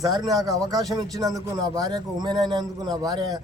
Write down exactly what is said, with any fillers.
sir నాకు అవకాశం ఇచ్చినందుకు, నా భార్యకు ఉమెన్ అయినందుకు, నా భార్య